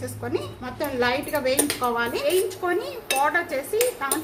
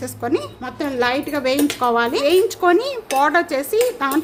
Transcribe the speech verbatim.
వేసుకొని మొత్తం లైట్గా వేయించుకోవాలి. వేయించుకొని పౌడర్ చేసి